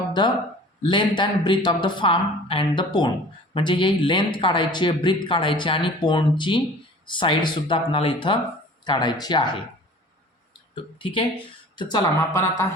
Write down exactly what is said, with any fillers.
Of the length and breath of the form and the pond, म्हणजे ही length काढायची आहे, breath काढायची आणि पोंडची साईड सुद्धा आपल्याला इथं काढायची आहे. ठीक आहे. तर चला मग आपण आता